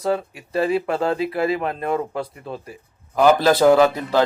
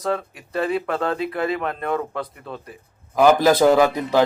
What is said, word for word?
Sir इत्यादी पदाधिकारी मान्यवर उपस्थित होते. आपल्या शहरातील